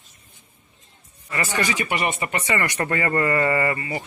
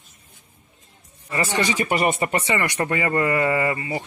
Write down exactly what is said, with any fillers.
Расскажите, пожалуйста, по ценам, чтобы я бы мог